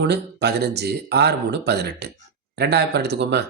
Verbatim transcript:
மூணு பதினஞ்சு, ஆறு மூணு பதினெட்டு. ரெண்டாவது பாயிண்ட் எடுத்துக்கோமா.